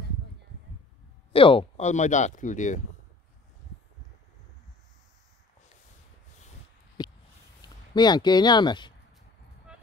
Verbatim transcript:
Jó, az majd átküldi ő. Milyen kényelmes?